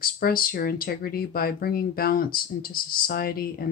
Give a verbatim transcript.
Express your integrity by bringing balance into society and